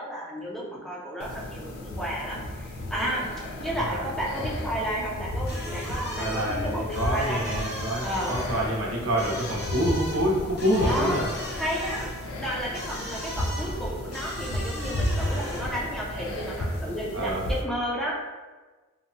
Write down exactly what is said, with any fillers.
là nhiều lúc mà coi của rất là nhiều cũng quà lắm. À, với lại các bạn có biết highlight không? Bạn có bạn có cái một cái highlight có coi nhưng mà chỉ coi được cái phần cuối cuối cuối cuối cuối thôi. Hay á, đó là cái phần là cái phần cuối cùng của nó khi mà giống như mình tưởng là nó đánh nhau thiệt nhưng mà thật sự là chết mơ đó.